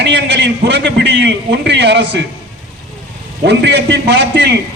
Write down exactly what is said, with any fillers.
மானியங்களின் குரங்கு பிடியில் ஒன்றிய அரசு ஒன்றியத்தின் பலத்தில்